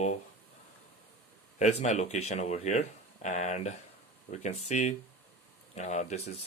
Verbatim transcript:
So here's my location over here, and we can see uh, this is